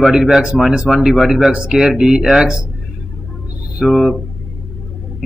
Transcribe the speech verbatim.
divided by x minus one divided by x square dx. So